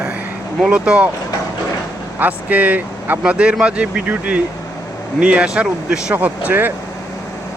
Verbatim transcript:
মূলত আজকে আপনাদের মাঝে ভিডিওটি নিয়ে আসার উদ্দেশ্য হচ্ছে